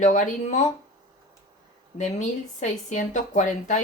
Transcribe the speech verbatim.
logaritmo de mil seiscientos cuarenta y